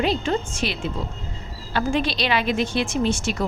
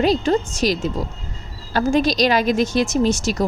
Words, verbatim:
একটু ছেড়ে দেব। আপনাদেরকে এর আগে দেখিয়েছি মিষ্টি কুমড়া।